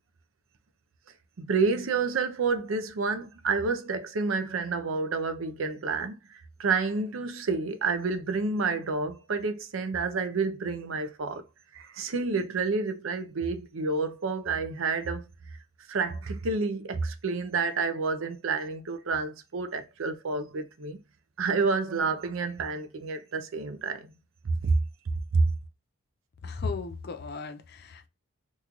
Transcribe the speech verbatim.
Brace yourself for this one. I was texting my friend about our weekend plan, trying to say I will bring my dog, but it sent as I will bring my fog. She literally replied, "Wait, your fog?" I had a practically explained that I wasn't planning to transport actual fog with me. I was laughing and panicking at the same time. Oh god.